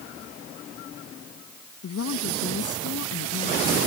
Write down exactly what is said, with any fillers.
Villagers then store and